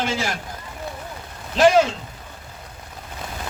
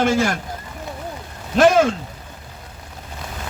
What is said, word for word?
Ngayon,